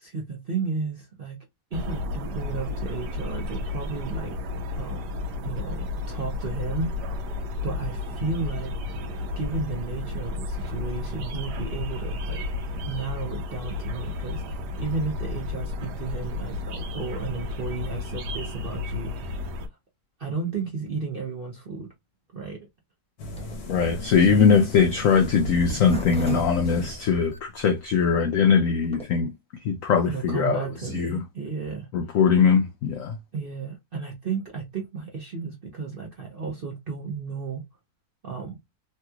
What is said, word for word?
See, the thing is, like, if I do bring it up to H R, they'll probably, like, um, you know, talk to him. But I feel like, given the nature of the situation, he'll be able to, like, narrow it down to me. Because even if the H R speak to him as, like, oh, an employee has said this about you, I don't think he's eating everyone's food, right? Right. So even if they tried to do something anonymous to protect your identity, you think he'd probably It'll figure out it was you yeah. reporting him? Yeah. Yeah. And I think I think my issue is because, like, I also don't know um